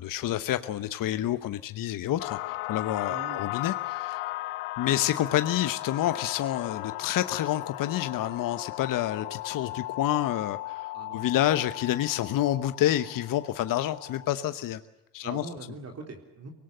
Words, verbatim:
de choses à faire pour nettoyer l'eau qu'on utilise et autres, pour l'avoir au robinet. Mais ces compagnies justement qui sont, heu, de très, très grandes compagnies généralement, hein, c'est pas la la petite source du coin, heu, au village qui a mis son eau en bouteille et qui vend pour faire de l'argent. C'est même pas ça, c'est, heu, généralement Ah ce non, là, sont nous, on est à côté. Mmh mh.